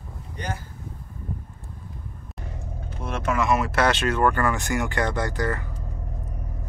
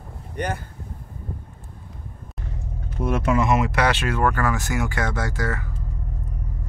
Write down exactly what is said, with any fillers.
Yeah. Pulled up on the homie Pastor. He's working on a single cab back there.